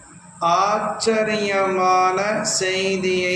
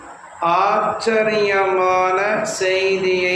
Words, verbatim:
ஆச்சரியமான செய்தியை